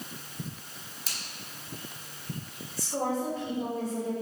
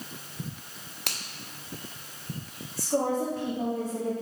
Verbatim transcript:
Scores of people visited